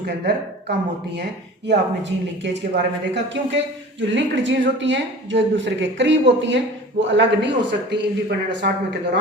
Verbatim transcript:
के अंदर कम होती हैं। ये आपने जीन लिंकेज के बारे में देखा, क्योंकि जो लिंक्ड जीन्स होती हैं जो एक दूसरे के करीब होती हैं वो अलग नहीं हो सकती इंडिपेंडेंट असार्टमेंट के दौरान।